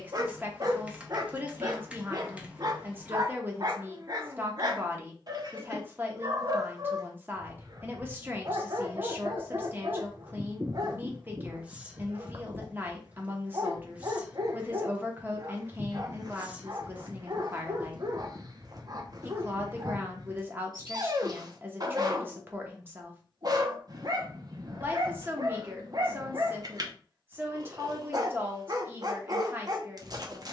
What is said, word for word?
took spectacles, put his hands behind him, and stood there with his neat, stocky body, his head slightly inclined to one side, and it was strange to see his short, substantial, clean, neat figure in the field at night among the soldiers, with his overcoat and cane and glasses glistening in the firelight. He clawed the ground with his outstretched hands as if trying to support himself. Life is so meager, so insipid, so intolerably dull to eager and high-spirited children.